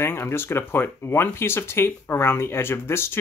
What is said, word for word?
I'm just going to put one piece of tape around the edge of this tube.